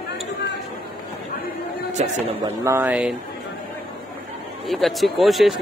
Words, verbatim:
Jersey number nine, एक अच्छी कोशिश